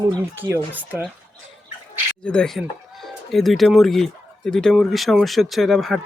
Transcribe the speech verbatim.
মুরগির কী অবস্থা, এই যে দেখেন এই দুইটা মুরগি এই দুইটা মুরগির সমস্যা হচ্ছে এরা